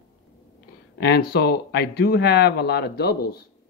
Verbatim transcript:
And so I do have a lot of doubles.